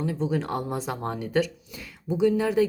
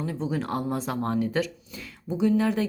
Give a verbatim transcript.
Onu bugün alma zamanıdır. Bugünlerde